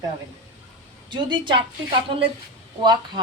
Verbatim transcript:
হবে। যদি চারটে কাঁঠালের কোয়া খা